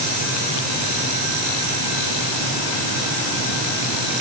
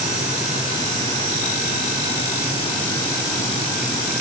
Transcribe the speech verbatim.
(no speech)